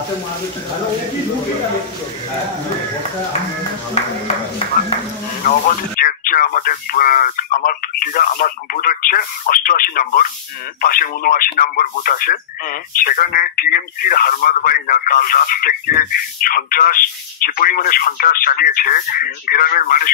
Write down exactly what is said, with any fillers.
নবাদের যে আমাদের আমার আমার বুথ হচ্ছে অষ্টআশি নম্বর, পাশে উনআশি নম্বর বুথ আছে। সেখানে টিএমসির হারমাদ বাহিনী কাল রাত থেকে সন্ত্রাস যে পরিমাণে সন্ত্রাস চালিয়েছে, গ্রামের মানুষ